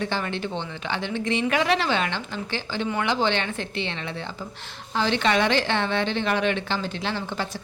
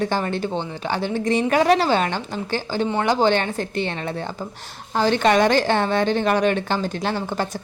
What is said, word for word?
എടുക്കാൻ വേണ്ടിയിട്ട് പോകുന്നത് കേട്ടോ. അതുകൊണ്ട് ഗ്രീൻ കളർ തന്നെ വേണം, നമുക്ക് ഒരു മുള പോലെയാണ് സെറ്റ് ചെയ്യാനുള്ളത്. അപ്പം ആ ഒരു കളറ് വേറൊരു കളർ എടുക്കാൻ പറ്റില്ല, നമുക്ക് പച്ച